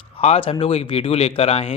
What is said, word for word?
आज हम लोग एक वीडियो लेकर आए हैं